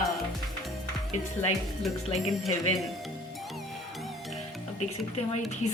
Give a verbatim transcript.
uh, it's like looks like in heaven. अब देख सकते हैं हमारी चीज